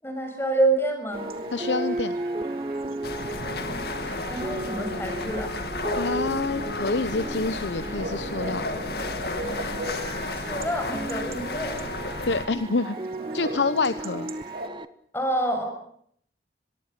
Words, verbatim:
那它需要用电吗？它需要用电。它是什么材质的？它可以是金属，也可以是塑料。塑料还需要用电？对，就是它的外壳。哦，